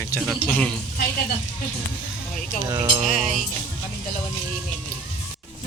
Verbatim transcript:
Charot. Hi ka daw. Oh, ikaw okay. Hi. Kaming dalawa ni Mimi.